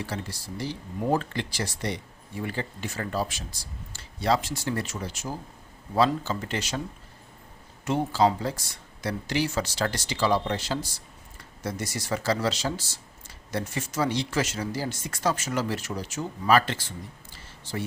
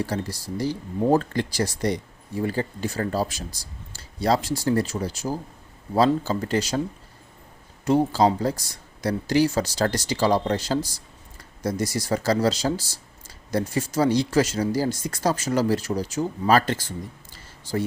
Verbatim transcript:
కనిపిస్తుంది. Mode click చేస్తే you will get different options. ఈ ఆప్షన్స్ని మీరు చూడొచ్చు. One computation, two complex, then three for statistical operations, then this is for conversions, then fifth one equation ఉంది, and sixth ఆప్షన్లో మీరు చూడొచ్చు మ్యాట్రిక్స్ ఉంది. సో ఈ